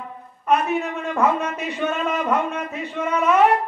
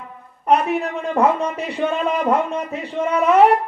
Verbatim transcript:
आदिनामन भावनाथेश्वराला भावनाथेश्वराला